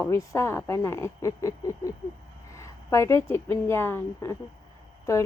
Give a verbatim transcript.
วีซ่าไปไหน ไปด้วยจิตวิญญาณโดย